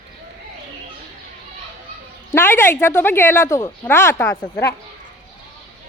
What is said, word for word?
नाही द्यायचा तो, पण गेला तो. राहा आता असंच राहा.